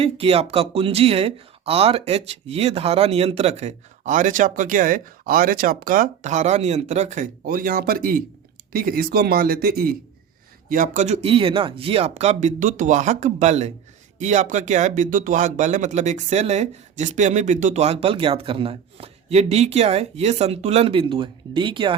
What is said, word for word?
कि आपका कुंजी है आर एच, ये धारा नियंत्रक है। आर एच आपका क्या है, आर एच आपका धारा नियंत्रक है। और यहाँ पर ई, ठीक है, इसको हम मान लेते ई, ये आपका जो ई है ना, ये आपका विद्युत वाहक बल है। ई आपका क्या है, विद्युत वाहक बल है, मतलब एक सेल है जिसपे हमें विद्युत वाहक बल ज्ञात करना है। ये डी क्या है, ये संतुलन बिंदु है। डी क्या है,